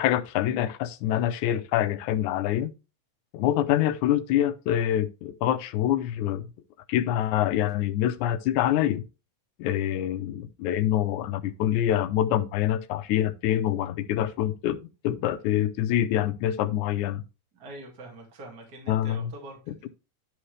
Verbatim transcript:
حاجة بتخلّيني حاسس إن أنا شايل حاجة حِمل عليّا، ونقطة تانية الفلوس ديّة آآ تلات شهور أكيد ه يعني النسبة هتزيد عليّا، آآ لإنه أنا بيكون ليّا مدة معيّنة أدفع فيها الدين وبعد كده الفلوس بت تبدأ ت تزيد يعني بنسب معيّنة. أيوه فاهمك، فاهمك، إن أنت يعتبر